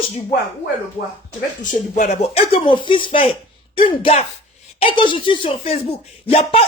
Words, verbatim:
du bois. Où est le bois? Je vais toucher du bois d'abord. Et que mon fils fait une gaffe. Et que je suis sur Facebook. Il n'y a pas